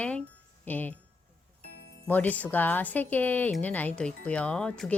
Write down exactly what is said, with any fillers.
예, 머릿수가 세 개 있는 아이도 있고요. 두 개